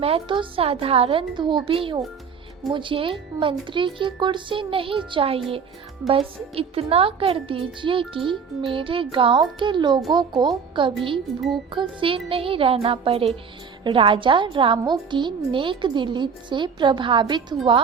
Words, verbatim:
मैं तो साधारण धोबी हूँ, मुझे मंत्री की कुर्सी नहीं चाहिए। बस इतना कर दीजिए कि मेरे गांव के लोगों को कभी भूख से नहीं रहना पड़े। राजा रामू की नेक दिली से प्रभावित हुआ